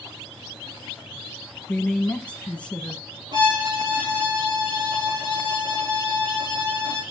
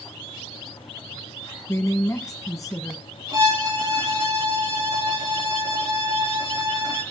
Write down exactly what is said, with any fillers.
We may next consider